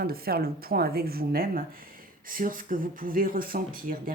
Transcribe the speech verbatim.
de faire le point avec vous-même sur ce que vous pouvez ressentir